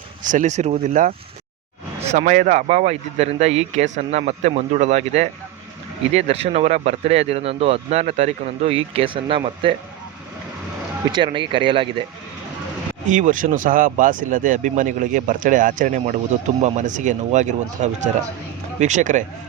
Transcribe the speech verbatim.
ಸಲ್ಲಿಸಿರುವುದಿಲ್ಲ. ಸಮಯದ ಅಭಾವ ಇದ್ದಿದ್ದರಿಂದ ಈ ಕೇಸನ್ನು ಮತ್ತೆ ಮುಂದೂಡಲಾಗಿದೆ. ಇದೇ ದರ್ಶನ್ ಅವರ ಬರ್ತ್ಡೇ ದಿನದಂದು ಹದಿನಾರನೇ ತಾರೀಕಿನಂದು ಈ ಕೇಸನ್ನು ಮತ್ತೆ ವಿಚಾರಣೆಗೆ ಕರೆಯಲಾಗಿದೆ. ಈ ವರ್ಷವೂ ಸಹ ಬಾಸ್ ಇಲ್ಲದೆ ಅಭಿಮಾನಿಗಳಿಗೆ ಬರ್ತ್ಡೇ ಆಚರಣೆ ಮಾಡುವುದು ತುಂಬ ಮನಸ್ಸಿಗೆ ನೋವಾಗಿರುವಂತಹ ವಿಚಾರ. ವೀಕ್ಷಕರೇ,